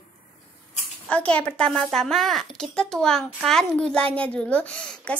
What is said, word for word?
Oke, pertama-tama kita tuangkan gulanya dulu ke